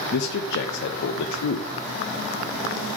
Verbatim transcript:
Mister Jex had told the truth.